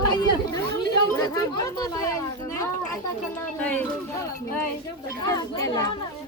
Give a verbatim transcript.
Ay, ay, ay,